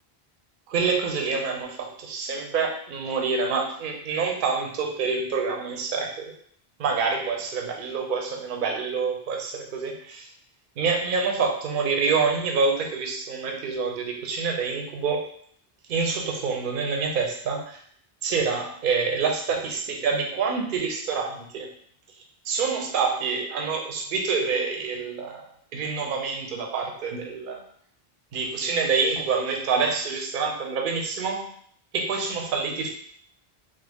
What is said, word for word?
Quelle cose lì a me hanno fatto sempre morire, ma mm, non tanto per il programma in sé, che magari può essere bello, può essere meno bello, può essere così. Mi, mi hanno fatto morire. Io ogni volta che ho visto un episodio di Cucina da Incubo, in sottofondo nella mia testa c'era eh, la statistica di quanti ristoranti sono stati, hanno subito il, il rinnovamento da parte del, di Cucine da Incubo, hanno detto adesso il ristorante andrà benissimo e poi sono falliti